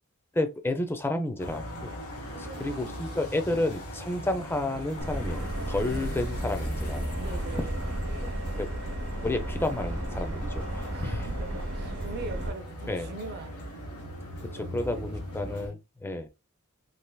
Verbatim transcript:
근데 애들도 사람인지라 그리고 이거 애들은 성장하는 사람이에요. 덜 된 사람인지라 네네. 그 머리에 피도 안 마른 사람들이죠. 우리 역할은 네. 중요한. 그렇죠. 그러다 보니까는 예.